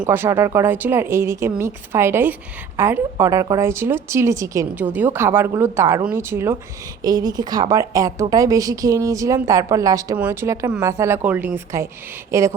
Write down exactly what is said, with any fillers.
কষা অর্ডার করা হয়েছিল, আর এইদিকে মিক্স ফ্রাইড রাইস আর অর্ডার করা হয়েছিল চিলি চিকেন। যদিও খাবারগুলো দারুণই ছিল। এইদিকে খাবার এতটাই বেশি খেয়ে নিয়েছিলাম, তারপর লাস্টে মনে হচ্ছিলো একটা মশালা কোল্ড ড্রিঙ্কস খাই। এ দেখো